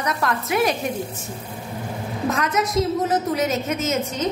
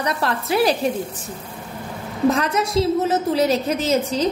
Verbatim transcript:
আলাদা পাত্রে রেখে দিচ্ছি। ভাজা শিমগুলো তুলে রেখে দিয়েছি।